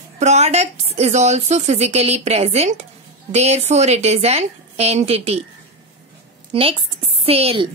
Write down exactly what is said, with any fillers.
Products is also physically present. Therefore, it is an entity. Next, sale.